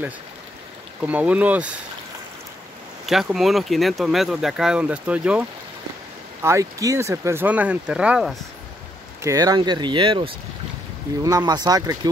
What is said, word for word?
Como a unos, ya como unos quinientos metros de acá de donde estoy yo, hay quince personas enterradas que eran guerrilleros y una masacre que hubo.